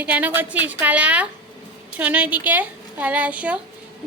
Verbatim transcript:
কেন করছিস কালা? শোনো এদিকে, কালা আসো।